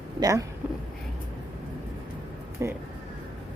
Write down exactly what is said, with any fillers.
เดี๋ยว